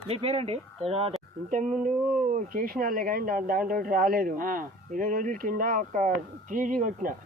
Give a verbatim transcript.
మీ పేరండి? ఇంతకుముందు చేసినాలే కానీ దాంతో రాలేదు. ఇరవై రోజుల కింద ఒక త్రీ జీ కొట్టిన.